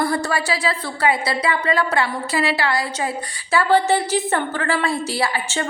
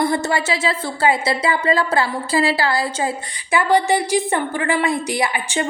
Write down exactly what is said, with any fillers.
महत्त्वाच्या ज्या चुका आहेत तर त्या आपल्याला प्रामुख्याने टाळायच्या आहेत त्याबद्दलची संपूर्ण माहिती या आजच्या